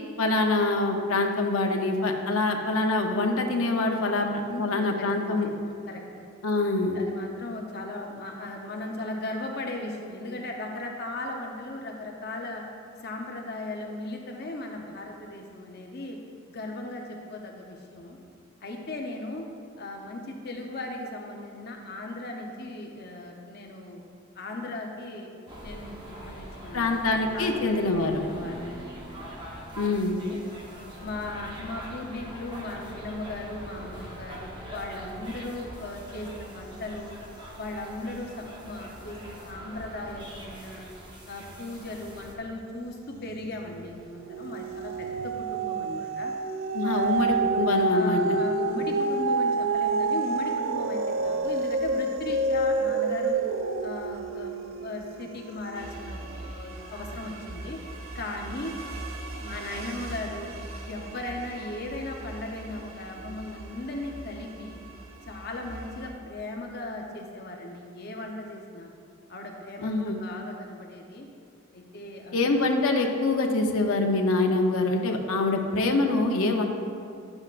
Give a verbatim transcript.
ఫలానా ప్రాంతం వాడిని ఫ అలా ఫలానా వంట తినేవాడు ఫలా ఫలానా కరెక్ట్. ప్రాంతం కరెక్ట్. ఆ! అది మాత్రం చాలా మ ఆహ్, మనం చాలా గర్వపడే విషయం. ఎందుకంటే రకరకాల వంటలు, రకరకాల సాంప్రదాయాల మిళితమే మన భారతదేశం అనేది గర్వంగా చెప్పుకోదగ్గ విషయం. అయితే నేను ఆహ్, మంచి తెలుగువారికి సంబంధించిన ఆంధ్ర నుంచి ఆహ్, నేను ఆంధ్రాకి నేను ప్రాంతానికి చెందినవారు. సంబంధించినవాడిని. హ్మ్. మా మా పూర్వీకులు, మా చిన్నమ్మ గారు, మా అమ్మమ్మ గారు వాళ్ళందరూ ఆహ్, చేసిన వంటలు, వాళ్ళందరూ సం ఆహ్, చేసే సాంప్రదాయమైన ఆహ్, పూజలు, వంటలు చూస్తూ పెరిగామండి మేమందరం. మాది చాలా పెద్ద కుటుంబం అనమాట. ఆ! ఉమ్మడి కుటుంబాలు అన్నమాట. ఆహ్, ఆహ్, ఉమ్మడి కుటుంబం అని చెప్పలేము గానీ, ఉమ్మడి కుటుంబం అయితే కాదు. ఎందుకంటే వృత్తిరీత్యా నాన్నగారు ఆహ్, ఆహ్, ఆహ్, సిటీకి మారాల్సిన అవసరం వచ్చింది. కానీ మా నాయనమ్మ గారు ఎవ్వరైనా ఏదైనా పండగైనా కూడా మమ్మల్ని అందరినీ కలిపి చాలా మంచిగా ప్రేమగా చేసేవారండి. ఏ వంట చేసినా ఆవిడ ప్రేమ ఆహా! అందులో బాగా కనపడేది. అయితే ఏం ఆహ్ వంటలు ఎక్కువగా చేసేవారు మీ నాయనమ్మ గారు? అంటే ఆవిడ ప్రేమను ఏ వం